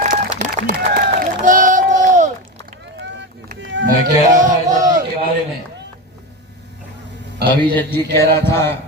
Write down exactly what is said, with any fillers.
मैं कह रहा था इज्जत जी के बारे में, अभी इज्जत जी कह रहा था